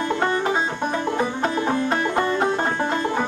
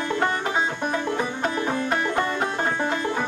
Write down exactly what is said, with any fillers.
(no speech)